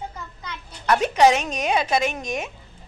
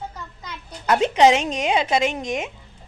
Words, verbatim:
तो कब काटते? अभी करेंगे करेंगे